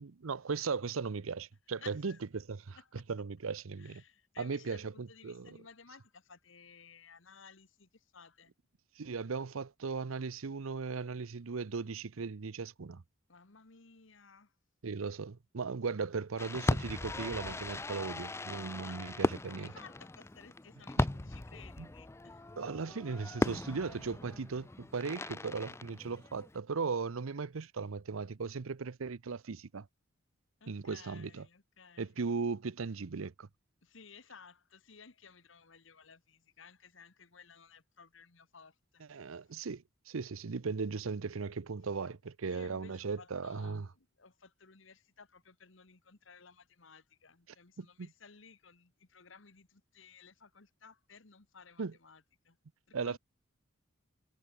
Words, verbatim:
No, questa, questa non mi piace. Cioè, per dirti, questa, questa non mi piace nemmeno. A E me invece piace dal punto di vista di appunto. matematica fate analisi, che fate? Sì, abbiamo fatto analisi uno e analisi due, dodici crediti ciascuna. Mamma mia. Sì, lo so. Ma guarda, per paradosso ti dico che io la matematica la odio. Non, non mi piace per Come niente. fate a passare questi esami di dodici crediti? Alla fine, nel senso, ho studiato, ci ho patito parecchio, però alla fine ce l'ho fatta. Però non mi è mai piaciuta la matematica, ho sempre preferito la fisica in Ok, quest'ambito. ok. È più, più tangibile, ecco. Sì, esatto, sì, anche io mi trovo meglio con la fisica, anche se anche quella non è proprio il mio forte. Eh, sì, sì, sì, sì, dipende giustamente fino a che punto vai, Io perché a una invece ho certa... fatto, ah, ho fatto l'università proprio per non incontrare la matematica, cioè mi sono messa lì con i programmi di tutte le facoltà per non fare matematica, per e alla